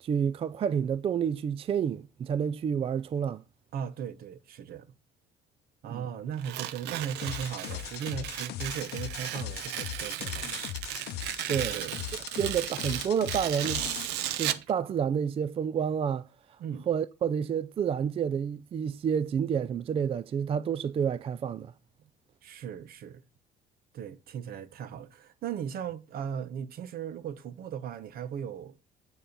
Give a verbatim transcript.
去靠快艇的动力去牵引，你才能去玩冲浪。啊，对对，是这样。嗯，哦，那还是真，那还真挺好的。福建福福水真是开放了，这个这个挺好的。对，这边的大很多的大人，就是大自然的一些风光啊，嗯，或或者一些自然界的一一些景点什么之类的，其实它都是对外开放的。是是，对，听起来太好了。那你像呃，你平时如果徒步的话，你还会有